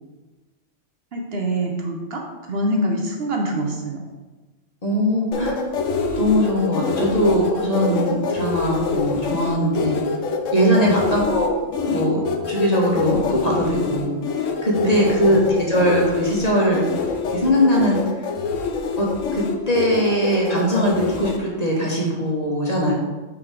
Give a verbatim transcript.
할 때 볼까? 그런 생각이 순간 들었어요. 어 너무 좋은 것 같아요. 저도 고전 드라마 뭐 좋아하는데 예전에 봤던 거 뭐 주기적으로 또 봐도 되고 그때 그 계절 그 시절 생각나는 어 그때의 감성을 느끼고 싶을 때 다시 보잖아요.